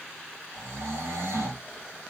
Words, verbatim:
(no speech)